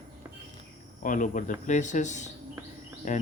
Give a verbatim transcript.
all over the places.